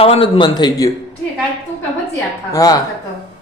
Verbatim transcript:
ખાવાનું જ મન થઈ ગયું. ઠીક આજ તું કે ભજીયા ખા. હા